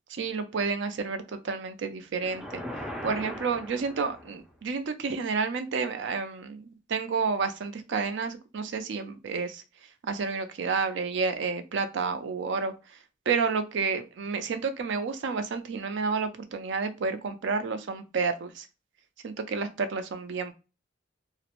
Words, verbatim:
Sí, lo pueden hacer ver totalmente diferente. Por ejemplo, yo siento, mm, yo siento que generalmente em, tengo bastantes cadenas, no sé si em- es acero inoxidable, ye- eh, plata u oro, pero lo que me siento que me gustan bastante y no me he dado la oportunidad de poder comprarlo son perlas. Siento que las perlas son bien.